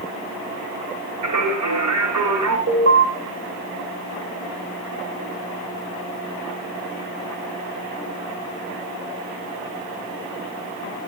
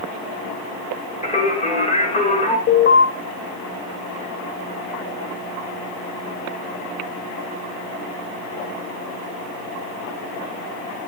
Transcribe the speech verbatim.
(no speech)